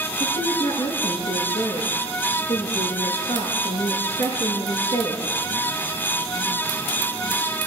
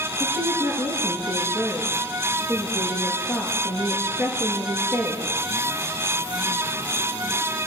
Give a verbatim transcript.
If she was not listening to his words, he was reading his thoughts and the expression of his face.